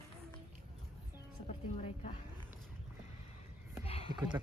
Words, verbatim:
seperti mereka. Ikut